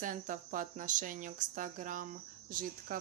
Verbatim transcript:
по отношению к ста грамм жидкого